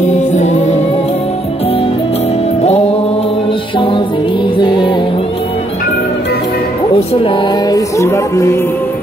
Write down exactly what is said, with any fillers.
Champs-Élysées, au soleil, sous la pluie.